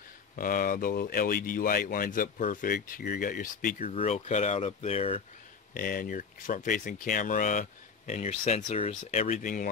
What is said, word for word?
Uh, the L E D light lines up perfect. You got your speaker grill cut out up there, and your front-facing camera and your sensors. Everything